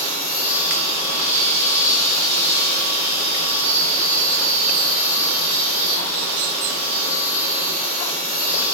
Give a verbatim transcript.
(no speech)